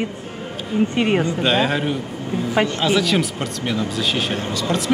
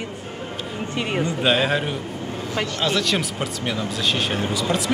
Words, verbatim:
Интересно, ну, да, да, я говорю, а зачем спортсменам защищать? Я говорю, спортсмен